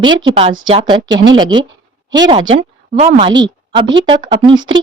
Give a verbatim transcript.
बेर के पास जाकर कहने लगे, हे राजन, वह माली अभी तक अपनी स्त्री